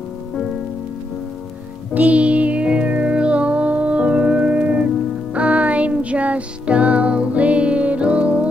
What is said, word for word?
Dear Lord, I'm just a little